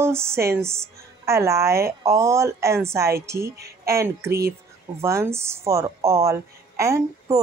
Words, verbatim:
all sins allay all anxiety and grief once for all, and